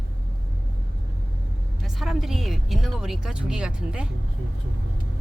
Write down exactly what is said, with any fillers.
사람들이 있는 거 보니까 조기 같은데.